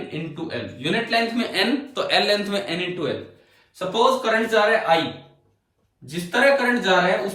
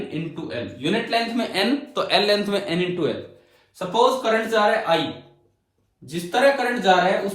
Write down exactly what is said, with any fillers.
Into L, unit length में N तो L length में N into L. Suppose current जा रहा है आई, जिस तरह करंट जा रहा है उस